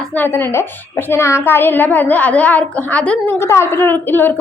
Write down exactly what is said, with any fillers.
നടത്തുന്നുണ്ട്. പക്ഷെ ഞാൻ ആ കാര്യമല്ല പറഞ്ഞത്. അത് ആർക്ക് അത് നിങ്ങൾക്ക് താല്പര്യം ഉള്ളവർക്ക്